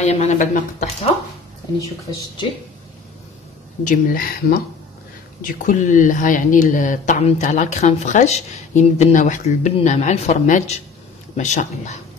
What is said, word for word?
هي معنا بعد ما قطعتها. يعني شوف كيفاش تجي تجي ملحمه، تجي كلها يعني الطعم نتاع لا كريم فريش، يمد لنا واحد البنه مع الفرماج ما شاء الله.